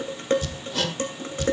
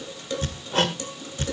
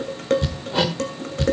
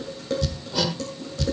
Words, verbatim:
(no speech)